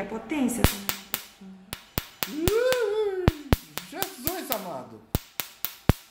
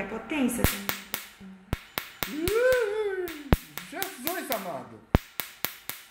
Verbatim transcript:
A potência também. Uh, Jesus amado.